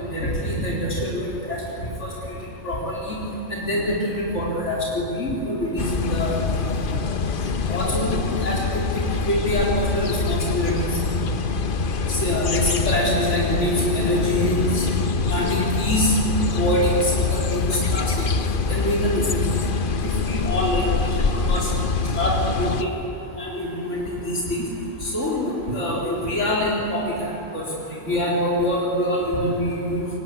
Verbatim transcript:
directly, the industrial unit has to be first treated properly, and then the treated water has to be released in the. Also, as we are personal responsibilities, uh, like simple actions like reducing energy use, planting trees, avoiding single-use plastic, can make a difference. If we all must start working and implementing these things, so uh, we are like copycat, because we are we all we all human beings.